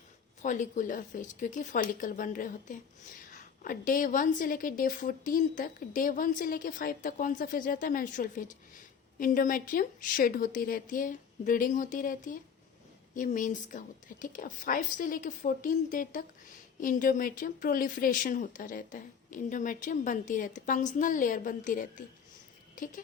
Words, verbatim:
Follicular phase, क्योंकि follicle बन रहे होते हैं। और डे वन से लेके डे फोर्टीन तक, डे वन से लेके फाइव तक कौन सा फेज रहता है? Menstrual phase. इंडोमेट्रियम शेड होती रहती है, ब्लीडिंग होती रहती है, ये मेंस का होता है, ठीक है। फाइव से लेके फोर्टीन डे तक इंडोमेट्रियम प्रोलिफरेशन होता रहता है, इंडोमेट्रियम बनती रहती है, फंक्शनल लेयर बनती रहती है, ठीक है।